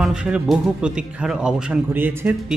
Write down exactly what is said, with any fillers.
মানুষের বহু প্রতীক্ষার অবসান ঘটিয়েছে